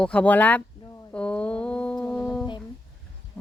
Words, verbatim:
เขาบ่รับโอ้